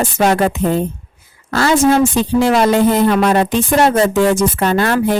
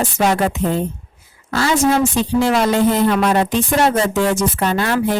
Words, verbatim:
स्वागत है। आज हम सीखने वाले हैं हमारा तीसरा गद्य जिसका नाम है